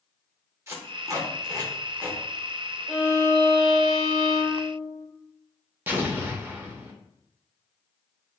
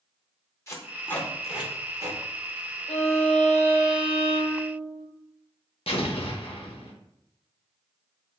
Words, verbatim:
(no speech)